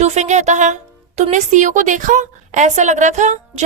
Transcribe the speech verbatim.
Two finger कहता है, तुमने सीईओ को देखा? ऐसा लग रहा था